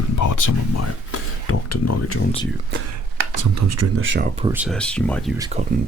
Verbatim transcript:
impart some of my doctor knowledge onto you. Sometimes during the shower process, you might use cotton